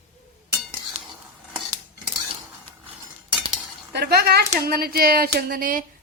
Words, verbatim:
तर बघा शेंगदाण्याचे शेंगदाणे